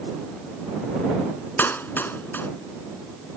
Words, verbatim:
(no speech)